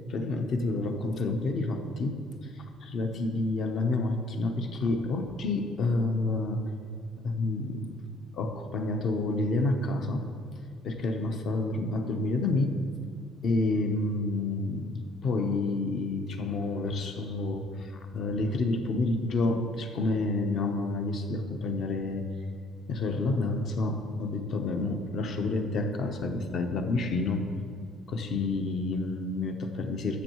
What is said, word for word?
Praticamente ti volevo raccontare un paio di fatti relativi alla mia macchina perché oggi eh, ehm, ho accompagnato Liliana a casa perché è rimasta a, dor- a dormire da me e mm, poi diciamo verso eh, le tre del pomeriggio, siccome mia mamma mi ha chiesto di accompagnare mia sorella a danza, ho detto vabbè, mo lascio pure te a casa che stai là vicino, così mm, mi metto a fare dei servizi.